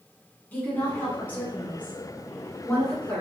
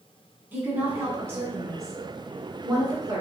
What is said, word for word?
He could not help observing this. One of the clerks